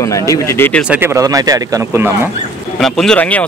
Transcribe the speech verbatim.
ఉన్నాయండి. వీటి డీటెయిల్స్ అయితే బ్రదర్ని అయితే అడిగి కనుక్కుందాము. నా పుంజు రంగు